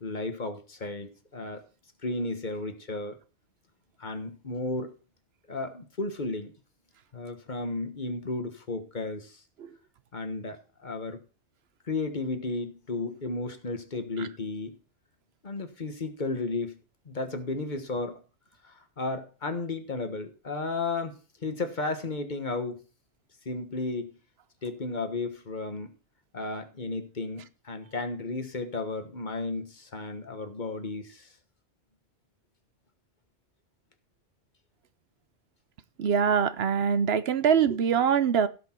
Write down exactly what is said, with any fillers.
life outside. Uh, screen is a richer and more uh, fulfilling uh, from improved focus and our creativity to emotional stability and the physical relief. That's a benefits are are undeniable. Uh, it's a fascinating how simply stepping away from uh, anything and can reset our minds and our bodies. Yeah, and I can tell beyond.